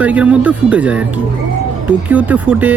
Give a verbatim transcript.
তারিখের মধ্যে ফুটে যায় আর কি। টোকিওতে ফোটে